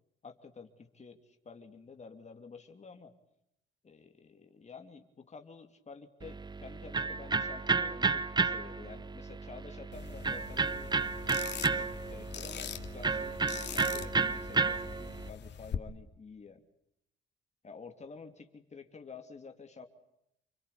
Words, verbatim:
Hakikaten Türkiye Süper Ligi'nde derbilerde başarılı ama eee, yani bu kadro Süper Lig'de kendi kendine bence şampiyonluğu çok iyi seviyede. Yani mesela Çağdaş Atan da ortalama bir teknik direktör ama Trabzonspor yapabilecek seviyede çünkü kadrosu hayvani iyi yani. Ya ortalama bir teknik direktör Galatasaray'ı zaten şampiyon